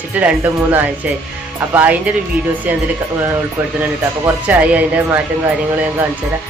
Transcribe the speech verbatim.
രണ്ട് മൂന്നാഴ്ചയായി. അപ്പോൾ അതിൻ്റെ ഒരു വീഡിയോസ് ഞാൻ ഇതിൽ ഉൾപ്പെടുത്തുന്നുണ്ട് കേട്ടോ. അപ്പോൾ കുറച്ചായി അതിൻ്റെ മാറ്റം കാര്യങ്ങൾ ഞാൻ കാണിച്ചു തരാം.